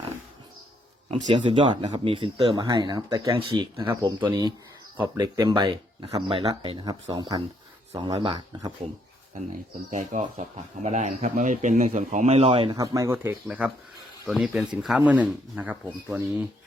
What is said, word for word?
น้ำเสียงสุดยอดนะครับมีฟิลเตอร์มาให้นะครับแต่แกงฉีกนะครับผมตัวนี้ขอบเหล็กเต็มใบนะครับใบละนะครับ สองพันสองร้อย บาทนะครับผมท่านไหนสนใจก็สอบถามเข้ามาได้นะครับไม่ว่าจะเป็นในส่วนของไม้ลอยนะครับไมโครเทคนะครับตัวนี้เป็นสินค้ามือหนึ่งนะครับผมตัวนี้